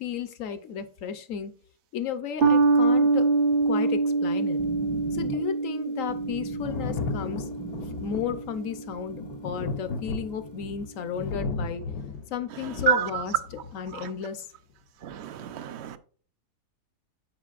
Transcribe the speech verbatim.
feels like refreshing in a way I can't quite explain it. So, do you think the peacefulness comes more from the sound or the feeling of being surrounded by something so vast and endless?